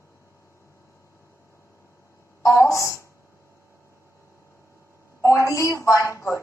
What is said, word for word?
of only one good.